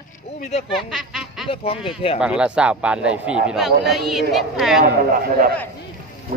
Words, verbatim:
อู้มีแต่ของมีแต่ของแท้ๆบางละสาวปานได้ฟรีพี่น้องบางละยี่สิบห้า